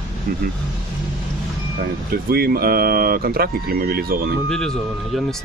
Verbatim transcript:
Угу. То есть вы э, контрактник или мобилизованный? Мобилизованный. Я не